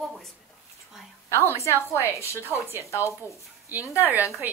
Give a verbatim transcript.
뽑아보겠습니다. 좋아요.然后我们现在会石头剪刀布，赢的人可以